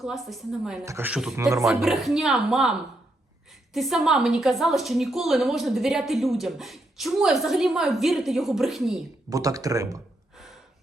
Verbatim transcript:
кластися на мене. Так а що тут ненормально? Так це брехня, мам. Ти сама мені казала, що ніколи не можна довіряти людям. Чому я взагалі маю вірити його брехні? Бо так треба.